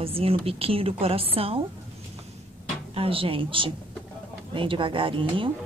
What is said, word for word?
No biquinho do coração, a gente vem devagarinho.